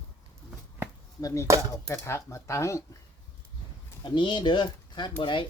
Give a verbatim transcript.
วันนี้ก็เอากระทะมาตั้งอันนี้เด้อคาดบ่ได้